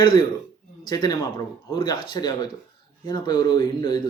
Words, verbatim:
ಹೇಳಿದ್ರು ಇವರು ಚೈತನ್ಯ ಮಹಾಪ್ರಭು. ಅವ್ರಿಗೆ ಆಶ್ಚರ್ಯ ಆಗೋಯ್ತು, ಏನಪ್ಪ ಇವರು ಹೆಣ್ಣು ಇದು